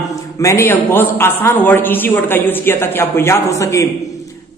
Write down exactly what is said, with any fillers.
मैंने एक बहुत आसान वर्ड, इजी वर्ड का यूज किया था कि आपको याद हो सके।